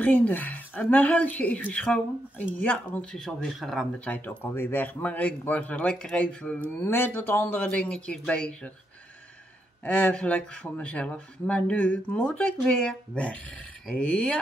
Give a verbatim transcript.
Vrienden, mijn huisje is weer schoon. Ja, want het is alweer geruime tijd ook alweer weg. Maar ik was er lekker even met wat andere dingetjes bezig. Even lekker voor mezelf. Maar nu moet ik weer weg. Ja.